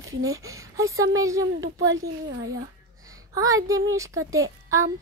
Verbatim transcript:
fine. Hai să mergem după linia aia. Haide, mișcă-te, am